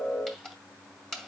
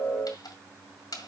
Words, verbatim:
(no speech)